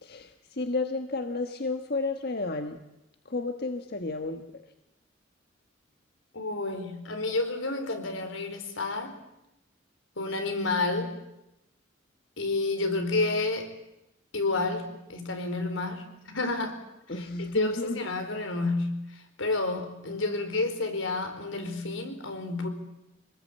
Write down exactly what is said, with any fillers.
Si la reencarnación fuera real, ¿cómo te gustaría volver? Uy, a mí yo creo que me encantaría regresar con un animal y yo creo que igual estaría en el mar. Estoy obsesionada con el mar, pero yo creo que sería un delfín o un pulpo.